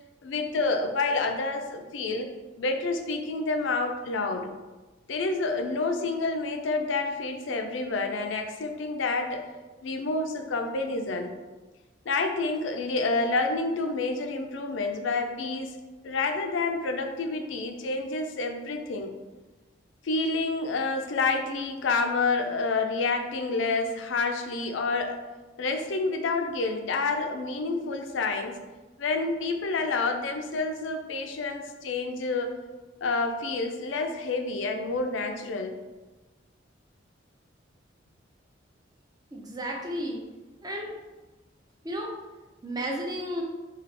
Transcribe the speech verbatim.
with uh, while others feel better speaking them out loud. There is uh, no single method that fits everyone, and accepting that removes comparison. I think le- uh, learning to measure improvements by peace rather than productivity changes everything. Feeling uh, slightly calmer, uh, reacting less harshly, or resting without guilt are meaningful signs. When people allow themselves uh, patience, change uh, uh, feels less heavy and more natural. Exactly. And you know, measuring